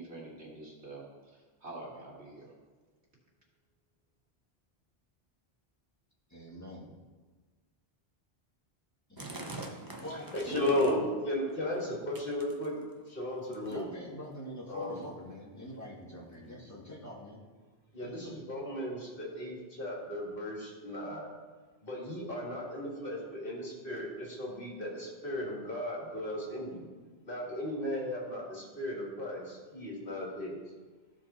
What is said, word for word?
For anything, just uh, holler at me. I'll be here. Amen. Hey, Shalom. Can, can I ask a question real quick? Shalom to the room. Jump in, brother. In the floor is open, man. Anybody can jump in. Yes, so take off, man. Yeah, this is Romans, the eighth chapter, verse nine. But ye are not in the flesh, but in the spirit, if so be that the spirit of God dwells in you. Now, if any man have not the spirit of Christ, he is not of his.